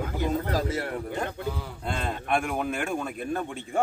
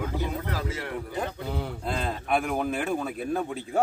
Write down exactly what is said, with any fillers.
அதுல ஒன்னு எடு, உனக்கு என்ன பிடிக்குதோ